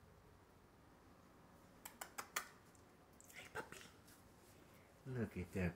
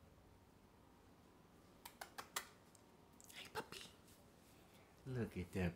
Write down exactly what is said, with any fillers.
Hey, puppy. Look at that